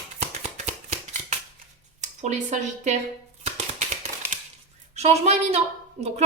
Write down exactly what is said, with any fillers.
Pour les Sagittaires, changement imminent. Donc là,